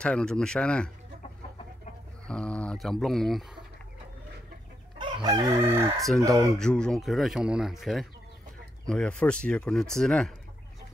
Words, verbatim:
thay nó cho mình sai nè chẳng bông hay chân đầu rú rong cái này trong nó nè cái nó là first year còn nó gì nè